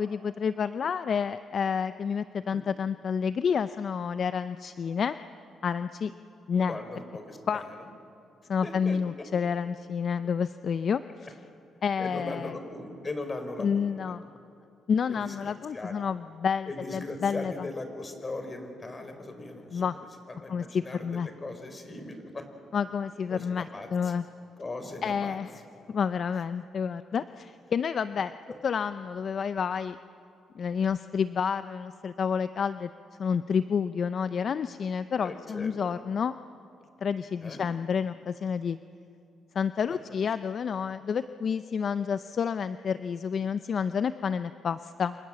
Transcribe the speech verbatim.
Cui ti potrei parlare, ehm, che mi mette tanta, tanta allegria sono le arancine, arancine, Guarda un po' perché che qua strano. sono femminucce le arancine dove sto io. E non hanno Ehm la pun e non hanno la punta. no, non Che hanno la punta, disgraziati. sono Che belle, belle disgraziati pa della costa orientale, ma io non so come si Mah, ma fanno a come si immaginare delle permette? cose simili, ma Ma come si cose da permettono, pazzi, eh. cose da Eh, pazzi. ma veramente guarda. Che noi vabbè, tutto l'anno dove vai, vai, ehm, i nostri bar, le nostre tavole calde sono un tripudio, no, di arancine, però Eh c'è un certo. giorno, il tredici Eh? dicembre, in occasione di Santa Santa Lucia, Lucia. dove noi dove qui si mangia solamente il riso, quindi non si mangia né pane né pasta.